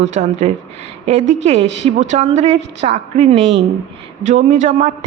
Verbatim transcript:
শিবচন্দ্রের। এদিকে শিবচন্দ্রের চাকরি নেই, জমি জমা